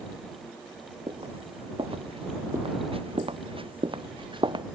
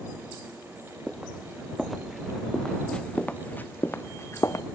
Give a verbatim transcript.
(no speech)